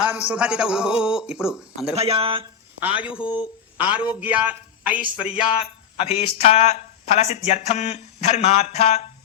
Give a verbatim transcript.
ఇప్పుడు అందరూ ఆయు ఆరోగ్య ఐశ్వర్య అభీష్ట ఫలసిద్ధ్యర్థం ధర్మార్థ